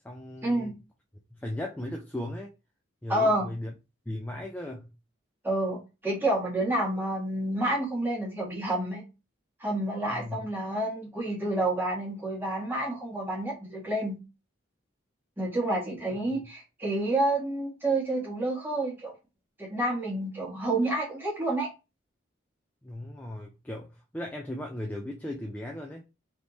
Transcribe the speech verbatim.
xong Ừm. phải nhất mới được xuống ấy, nhiều lúc Ờ. mấy đứa quỳ mãi cơ. Ừ, cái kiểu mà đứa nào mà mãi mà không lên là kiểu bị hầm ấy, hầm mà lại xong Ừ. là quỳ từ đầu ván đến cuối ván mãi mà không có ván nhất để được lên. Nói chung là chị thấy cái ờ, chơi chơi tú lơ khơ kiểu Việt Nam mình kiểu hầu như ai cũng thích luôn ấy. Đúng rồi, kiểu với lại em thấy mọi người đều biết chơi từ bé luôn đấy.